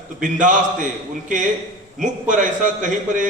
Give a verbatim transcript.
तो बिंदास थे, उनके मुख पर ऐसा कहीं पर